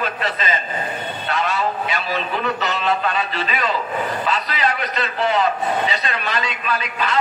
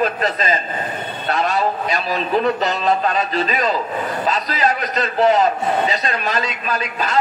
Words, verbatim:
করতেছেন তারাও এমন কোন দল না, তারা যদিও পাঁচই আগস্টের পর দেশের মালিক মালিক ভাব